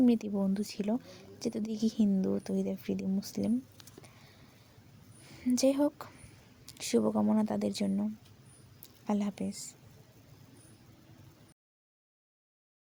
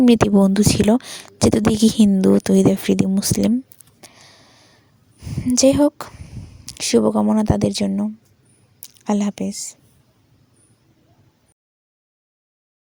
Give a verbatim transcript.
এমনিতে বন্ধু ছিল, যেহেতু দেখি হিন্দু তো ঈদ আফ্রিদি মুসলিম। যাই হোক, শুভকামনা তাদের জন্য। আল্লাহ হাফেজ।